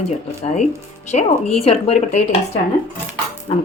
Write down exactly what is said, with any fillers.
ചേർത്ത് കൊടുത്താൽ മതി. പക്ഷേ ഗീ ചേർക്കുമ്പോൾ ഒരു പ്രത്യേക ടേസ്റ്റാണ്.